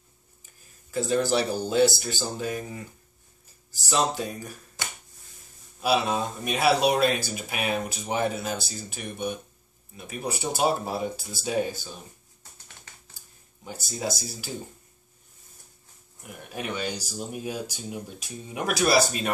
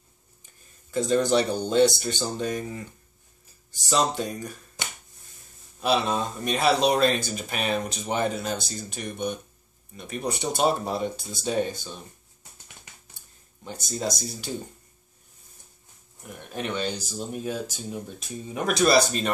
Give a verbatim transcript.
Because there was like a list or something. Something. I don't know. I mean, it had low ratings in Japan, which is why I didn't have a season two, but, you know, people are still talking about it to this day, so might see that season two. Alright, anyways, so let me get to number two. Number two has to be Naruto.